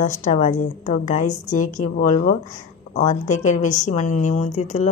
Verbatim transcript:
দশটা বাজে। তো গাইস যে কি বলবো, অর্ধেকের বেশি মানে নিমন্ত্রিত লোক